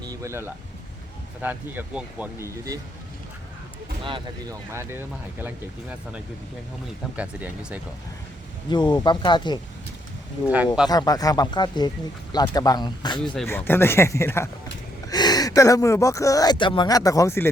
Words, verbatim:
มีไว้แล้วล่ะสถานที่กับกวงขวางดีอยู่ดิมาครับพี่น้องมาเด้อมาให้กำลังใจที่งานสนายคือที่แข่งเข้ามาทำการแสดงอยู่ไซก่อนอยู่ปั๊มคาเทคอยู่ข้างข้างปั๊มคาเทคลาดกระบังอยู่ไซบอกกันได้แค่นี้แล้วแต่ละมือบ่เคยจำมางานแต่ของสิเล